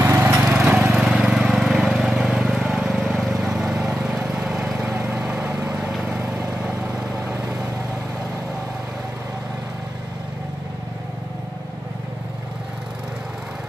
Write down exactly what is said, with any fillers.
(no speech)